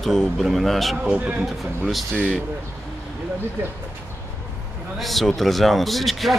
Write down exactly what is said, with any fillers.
Обременяваше по-опитните футболисти се отразява на всички.